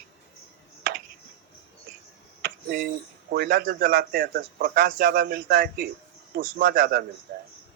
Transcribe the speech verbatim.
कोयला जब जलाते हैं तो प्रकाश ज्यादा मिलता है कि ऊष्मा ज्यादा मिलता है?